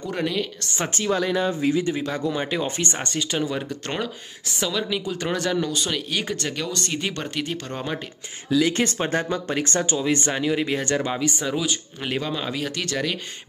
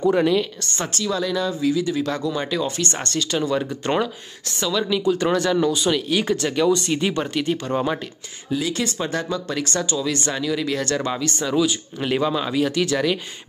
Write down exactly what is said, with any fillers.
ઠાકુર અને સચિવાલયના વિવિધ વિભાગો માટે ઓફિસ આસિસ્ટન્ટ વર્ગ ત્રણ સંવર્ગની કુલ ત્રણ હજાર નવસો ને એક જગ્યાઓ સીધી ભરતીથી ભરવા માટે લેખિત સ્પર્ધાત્મક પરીક્ષા ચોવીસ જાન્યુઆરી બે હજાર બાવીસના રોજ લેવામાં આવી હતી, જ્યારે